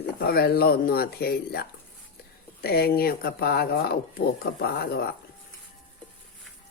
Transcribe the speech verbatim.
ഇതിപ്പോൾ വെള്ളമൊന്നും അധികം ഇല്ല. തേങ്ങയൊക്കെ പാകമാണ്, ഉപ്പുമൊക്കെ പാകമാണ്.